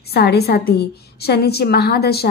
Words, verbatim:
साडेसाती शनीची महादशा